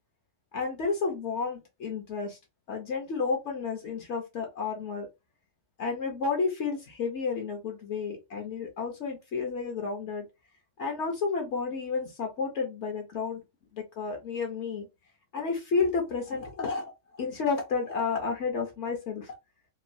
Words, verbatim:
And there is a warmth in trust, a gentle openness instead of the armor. And my body feels heavier in a good way, and it, also it feels like a grounded. And also my body even supported by the ground like uh, near me, and I feel the present instead of that uh, ahead of myself.